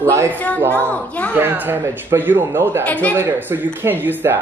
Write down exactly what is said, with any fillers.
lifelong brain damage. But you don't know that and until then, later, so you can't use that.